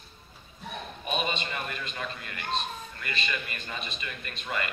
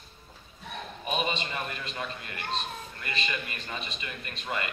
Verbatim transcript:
All of us are now leaders in our communities, and leadership means not just doing things right,